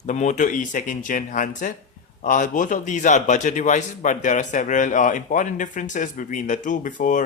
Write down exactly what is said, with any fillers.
the Moto E second gen handset. Uh, both of these are budget devices, but there are several uh, important differences between the two. Before